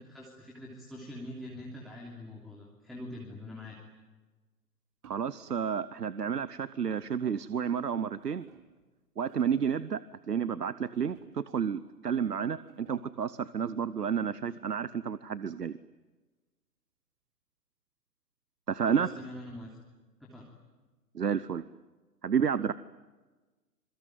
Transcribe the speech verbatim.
اتخذت فكرة السوشيال ميديا إن أنت تعالج الموضوع ده، حلو جدًا، أنا معاك. خلاص آه، احنا بنعملها بشكل شبه اسبوعي مره او مرتين. وقت ما نيجي نبدا هتلاقيني ببعت لك لينك تدخل تتكلم معانا، انت ممكن تاثر في ناس برضو لان انا شايف انا عارف انت متحدث جيد. خلاص اتفقنا؟ تمام أنا موافق، اتفقنا. زي الفل. حبيبي يا عبد الرحمن.